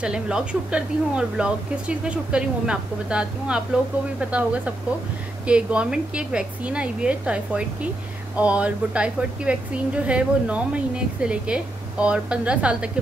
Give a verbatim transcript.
चलें vlog shoot करती हूँ, और व्लॉग किस चीज़ का शूट करी हूँ वो मैं आपको बताती हूँ। आप लोगों को भी पता होगा सबको कि गवर्नमेंट की एक वैक्सीन आई हुई है टाइफाइड की, और वो टाइफाइड की वैक्सीन जो है वो नौ महीने से लेके और पंद्रह साल तक के